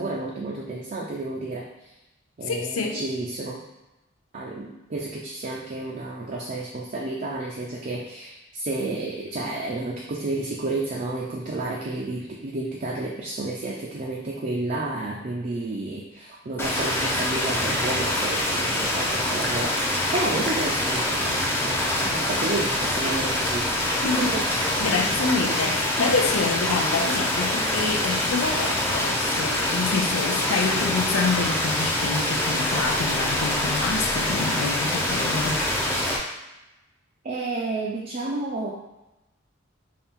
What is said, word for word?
lavoro è molto molto interessante, devo dire. Sì, sì. Ci sono, penso che ci sia anche una grossa responsabilità, nel senso che se, cioè, è anche questione di sicurezza, no? E controllare che l'identità delle persone sia effettivamente quella, quindi una grossa responsabilità per Grazie mille. Adesso io ho una domanda così, nel senso che stai utilizzando le conoscenze in pratica, come master? Eh, diciamo